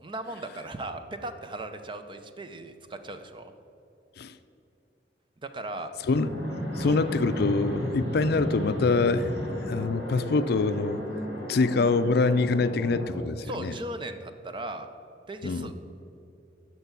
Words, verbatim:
そんなもんだからペタって貼られちゃうといちページ使っちゃうでしょ。だからそう、そうなってくるといっぱいになるとまたあのパスポートの追加をもらいに行かないといけないってことですよね。そう、じゅうねん経ったらページ数、うん